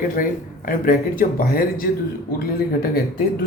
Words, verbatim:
राहील आणि ब्रॅकेटच्या बाहेर जे उरलेले घटक आहेत ते